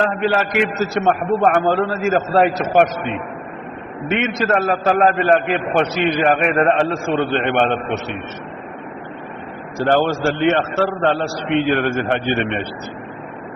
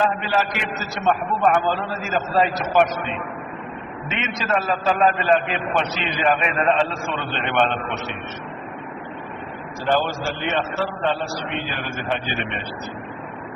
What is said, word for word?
الله بلاکیب چې محبوب عملونه دي د خدای چې خوښ دي ډیر چې د الله تعالی بلاکیب خوښیږي هغه د الله سورو د عبادت خوښیږي چې دا اوس د لي اختر د الله سپیجر رضی الحاجر میاشت